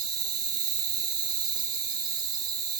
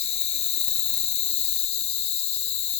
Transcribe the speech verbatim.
(no speech)